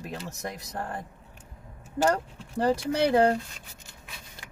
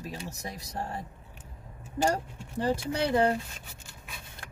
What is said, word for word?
Be on the safe side. Nope, no tomato.